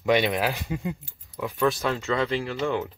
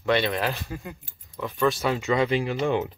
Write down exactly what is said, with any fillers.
But anyway, our first time driving alone.